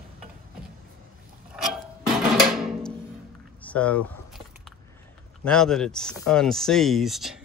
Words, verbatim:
So now that it's unseized,